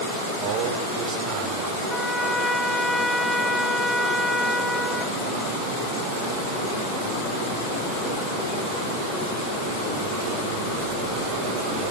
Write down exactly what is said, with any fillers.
all this time.